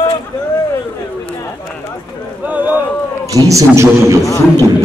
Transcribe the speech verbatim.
Please enjoy your food and